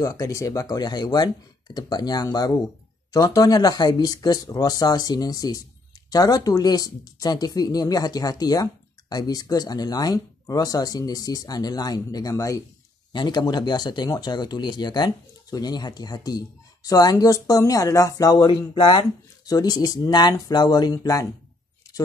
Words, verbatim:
akan disebarkan oleh haiwan ke tempat yang baru. Contohnya adalah Hibiscus rosa sinensis. Cara tulis scientific name dia hati-hati ya. Hibiscus underline, rosa sinensis underline dengan baik. Yang ni kamu dah biasa tengok cara tulis dia kan. So yang ni hati-hati. So angiosperm ni adalah flowering plant. So this is non-flowering plant.